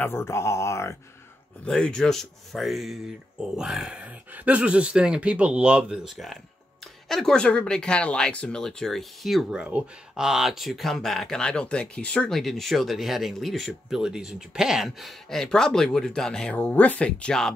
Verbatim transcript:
never die. They just fade away. This was his thing, and people loved this guy. And, of course, everybody kind of likes a military hero uh, to come back. And I don't think he certainly didn't show that he had any leadership abilities in Japan. And he probably would have done a horrific job